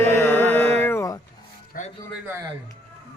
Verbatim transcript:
સાહેબ તો લઈ લો.